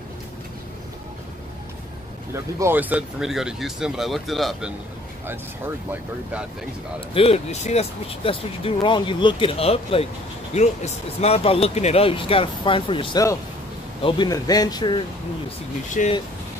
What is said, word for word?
You know, people always said for me to go to Houston, but I looked it up and I just heard like very bad things about it. Dude, you see, that's what you, that's what you do wrong. You look it up, like you know, it's it's not about looking it up. You just gotta find for yourself. It'll be an adventure. You see new shit.